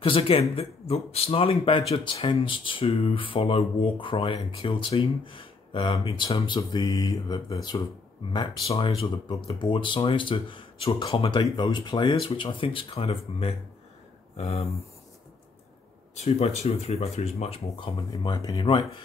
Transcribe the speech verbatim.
Because again, the, the Snarling Badger tends to follow Warcry and Kill Team um, in terms of the, the the sort of map size or the the board size to to accommodate those players, which I think is kind of meh. Um, two by two and three by three is much more common in my opinion. Right,